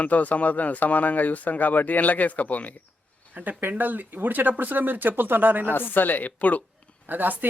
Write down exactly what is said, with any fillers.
దాంతో సమాధానం సమానంగా చూస్తాం కాబట్టి ఎండ్లకేసుకపో మీకు అంటే పెండలు ఊడ్చేటప్పుడు మీరు చెప్పులతో అస్సలే ఎప్పుడు అది అస్థి